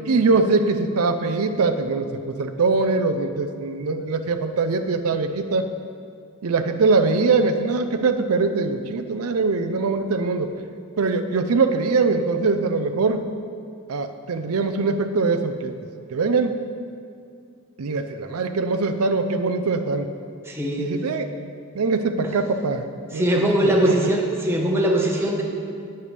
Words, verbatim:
Y yo sé que si estaba feita, tenía los ojos saltones, los dientes, no le hacía falta dientes, ya estaba viejita. Y la gente la veía y me decía, no, qué fea tu perrita. Y digo, chinga tu madre, güey, es la más bonita del mundo. Pero yo, yo sí lo quería, güey, entonces a lo mejor uh, tendríamos un efecto de eso, que, que vengan y digan, la madre, qué hermosos están o qué bonitos están. Sí. Y dices, eh, véngase para acá, papá. Si me pongo en la posición, si me pongo en la posición de